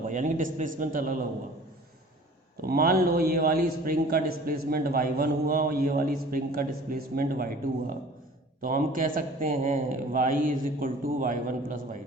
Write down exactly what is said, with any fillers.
हुआ, यानी कि डिस्प्लेसमेंट अलग अलग हुआ। तो मान लो ये वाली स्प्रिंग का डिस्प्लेसमेंट वाई वन हुआ और ये वाली स्प्रिंग का डिस्प्लेसमेंट वाई टू हुआ, तो हम कह सकते हैं y is equal to Y one plus Y